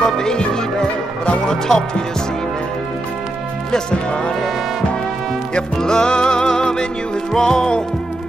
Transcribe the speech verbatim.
baby, but I want to talk to you this evening. Listen, honey, if loving you is wrong,